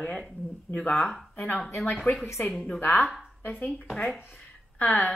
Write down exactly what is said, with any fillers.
nougat, and um, and like Greek we say nougat, I think, right? Uh,